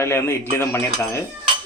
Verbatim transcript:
அதில் வந்து இட்லி தான் பண்ணியிருக்காங்க.